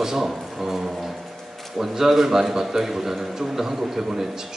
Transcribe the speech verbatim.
그래서 어, 원작을 많이 봤다기보다는 조금 더 한국 대본에 집중